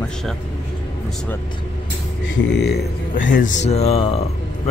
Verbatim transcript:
Nusrat. He, his uh,